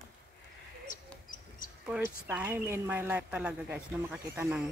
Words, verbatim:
First time in my life talaga guys na makakita ng